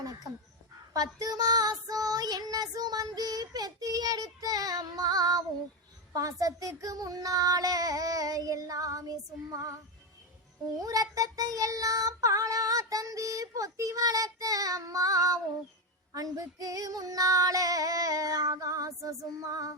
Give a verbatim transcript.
வணக்கம். பத்து மாசம் என்ன சுமந்து பெத்தி எடுத்த அம்மாவும் பாசத்துக்கு முன்னால எல்லாமே சும்மா. ஊரத்தத்தை எல்லாம் பாலா தந்து பொத்தி வளர்த்த அம்மாவும் அன்புக்கு முன்னால ஆகாசம் சும்மா.